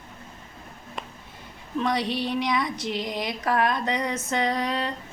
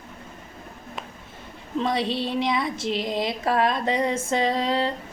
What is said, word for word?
महिन्याची एकादस